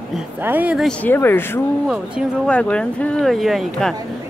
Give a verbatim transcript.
咱也得写本书啊！我听说外国人特愿意看。